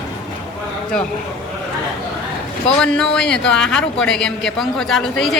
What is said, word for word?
જો પવન ન હોય ને તો આ સારું પડે, કેમ કે પંખો ચાલુ થઈ જાય